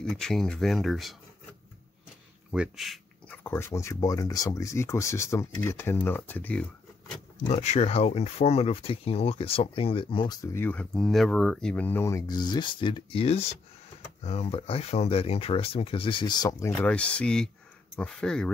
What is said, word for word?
We change vendors, which, of course, once you bought into somebody's ecosystem, you tend not to do. Not sure how informative taking a look at something that most of you have never even known existed is, um, but I found that interesting because this is something that I see on a fairly